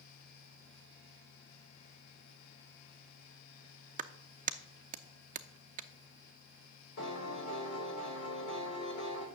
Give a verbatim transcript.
(no speech)